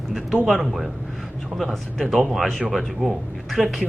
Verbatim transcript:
근데 또 가는 거예요. 처음에 갔을 때 너무 아쉬워가지고 트레킹